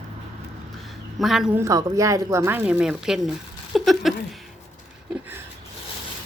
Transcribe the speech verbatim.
มาหั่นหุงเขากับยายดีกว่ามั้งเนี่ยแม่บักเพ่นเนี่ย